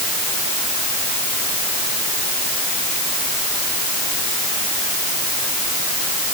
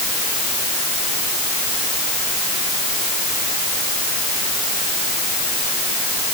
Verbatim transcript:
(no speech)